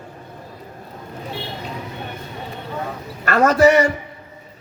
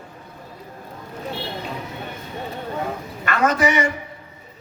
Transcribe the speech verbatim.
আমাদের